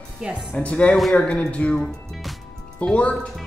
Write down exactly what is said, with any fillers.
Yes. And today we are gonna do four